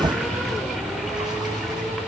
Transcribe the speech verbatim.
(no speech)